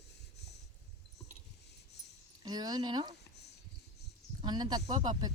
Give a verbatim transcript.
ఈరోజు నేను అన్నం తక్కువ పప్పు ఎక్కువ.